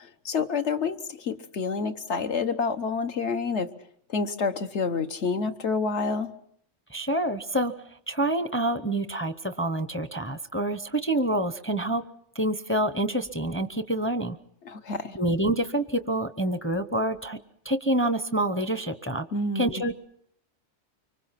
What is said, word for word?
So, are there ways to keep feeling excited about volunteering if things start to feel routine after a while? Sure. So, trying out new types of volunteer tasks or switching roles can help things feel interesting and keep you learning. Okay. Meeting different people in the group or t- taking on a small leadership job can Mm, show